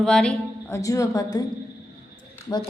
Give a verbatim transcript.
વાળી હજુ વખત બતા